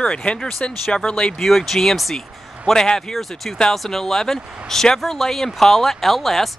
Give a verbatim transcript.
At Henderson Chevrolet Buick G M C. What I have here is a two thousand eleven Chevrolet Impala L S